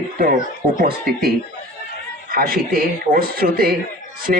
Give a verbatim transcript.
উপস্থিতি, হাসিতে অশ্রুতে স্নেহ